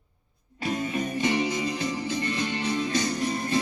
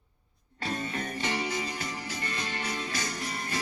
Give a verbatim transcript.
(no speech)